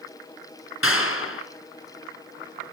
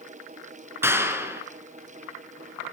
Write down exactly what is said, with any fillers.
(no speech)